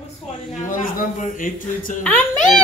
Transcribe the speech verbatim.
You want his number? eight three two. I'm married.